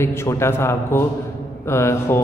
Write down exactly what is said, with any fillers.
एक छोटा सा आपको हो